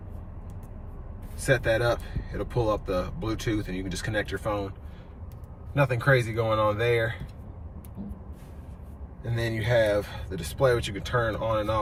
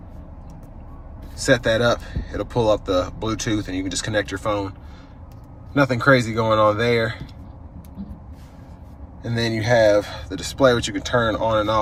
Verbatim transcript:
set that up, it'll pull up the Bluetooth and you can just connect your phone. Nothing crazy going on there. And then you have the display, which you can turn on and off.